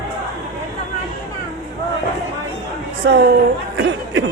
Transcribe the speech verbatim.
So